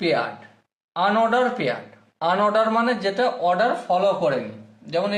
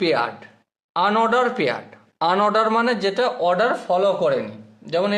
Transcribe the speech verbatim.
Paired. Unorder paired, unorder মানে যেটা order follow করেনি, যেমন